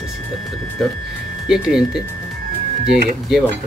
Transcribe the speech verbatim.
necesita el traductor y el cliente llegue, lleva un